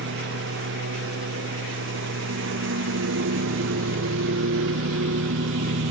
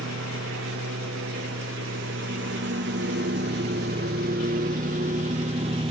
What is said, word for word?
(no speech)